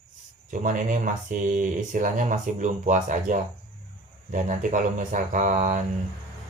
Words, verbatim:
Cuman ini masih istilahnya masih belum puas aja. Dan nanti kalau misalkan